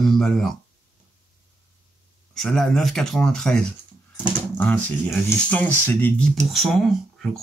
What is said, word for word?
même valeur. Celle-là, neuf virgule quatre-vingt-treize. Hein, c'est les résistances, c'est des dix pour cent, je crois.